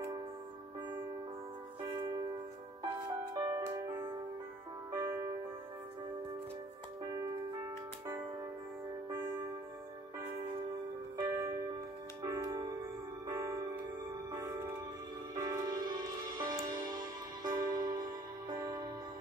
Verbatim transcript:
(no speech)